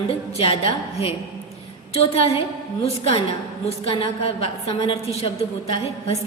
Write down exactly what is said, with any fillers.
ज्यादा है। चौथा है मुस्काना। मुस्काना का समानार्थी शब्द होता है हंस